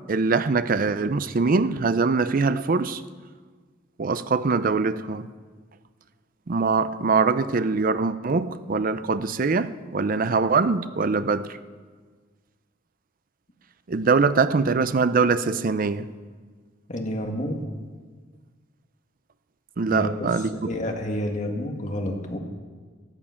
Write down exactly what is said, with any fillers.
اللي إحنا كمسلمين هزمنا فيها الفرس وأسقطنا دولتهم. مع- معركة اليرموك ولا القادسية ولا نهاوند ولا بدر؟ الدولة بتاعتهم تقريبا اسمها الدولة الساسانية. اليرموك. لا هي بص، ليك. هي هي اليرموك غلط.